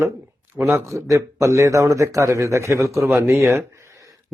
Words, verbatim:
ਉਹਨਾਂ ਦੇ ਪੱਲੇ ਦਾ ਉਹਨਾਂ ਦੇ ਘਰ ਵਿੱਚ ਦਾ ਕੇਵਲ ਕੁਰਬਾਨੀ ਹੈ।